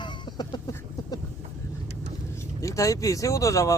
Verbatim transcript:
일 타 이 피 새우도 잡아.